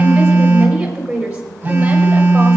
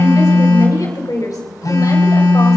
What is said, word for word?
and visited many of the craters. He landed at Boston